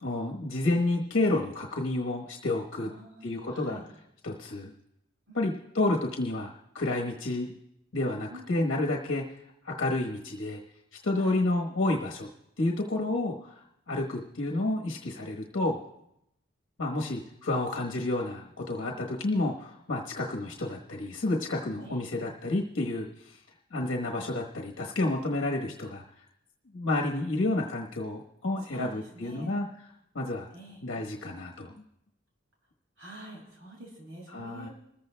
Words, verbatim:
を、事前に経路の確認をしておくっていうことが一つ。やっぱり通る時には暗い道ではなくて、なるだけ明るい道で、人通りの多い場所っていうところを歩くっていうのを意識されると、まあ、もし不安を感じるようなことがあった時にも、まあ、近くの人だったり、すぐ近くのお店だったりっていう安全な場所だったり、助けを求められる人が周りにいるような環境を選ぶっていうのが、まずは大事かなと。はい、そうですね。そういうはい。